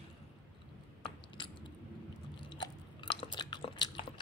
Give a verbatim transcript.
(no speech)